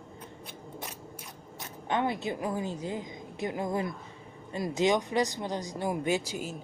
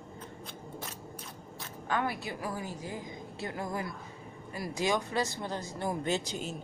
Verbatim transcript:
Ah, maar ik heb nog een idee. Ik heb nog een, een deelfles, maar daar zit nog een beetje in.